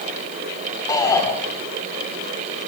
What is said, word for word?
(no speech)